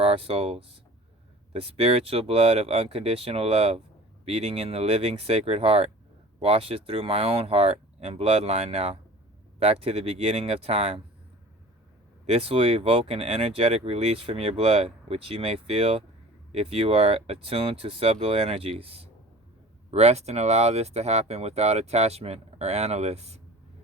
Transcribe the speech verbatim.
our souls. The spiritual blood of unconditional love, beating in the living sacred heart, washes through my own heart and bloodline now, back to the beginning of time. This will evoke an energetic release from your blood, which you may feel if you are attuned to subtle energies. Rest and allow this to happen without attachment or analysis.